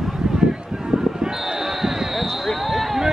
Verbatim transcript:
That's great.